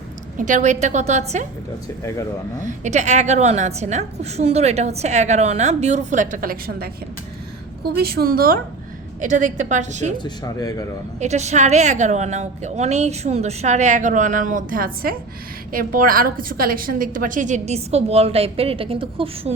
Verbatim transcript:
এটার ওয়েটটা কত আছে? এটা আছে এগারো আনা। এটা এগারো আনা আছে না? খুব সুন্দর। এটা হচ্ছে এগারো আনা, বিউটিফুল একটা কালেকশন, দেখেন খুবই সুন্দর। এটা দেখতে পাচ্ছি সাড়ে এগারো আনা। এটা সাড়ে এগারো আনা। ওকে, অনেক সুন্দর, সাড়ে এগারো আনার মধ্যে আছে। এরপর আরও কিছু কালেকশন দেখতে পাচ্ছি, এই যে ডিস্কো বল টাইপের, এটা কিন্তু খুব সুন্দর।